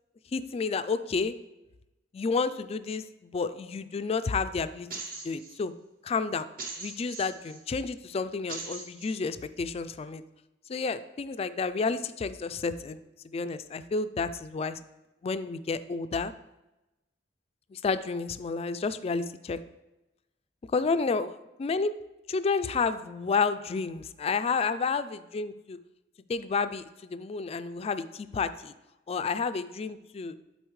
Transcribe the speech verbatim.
hit me that okay, you want to do this, but you do not have the ability to do it. So calm down, reduce that dream, change it to something else, or reduce your expectations from it. So yeah, things like that. Reality checks just set in. To be honest, I feel that is why when we get older, we start dreaming smaller. It's just reality check. Because when you know, many children have wild dreams. I have I've had a dream to to take Barbie to the moon and we'll have a tea party. Or I have a dream to